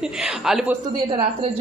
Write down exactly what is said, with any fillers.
আলু পোস্ত দিয়ে এটা রাত্রের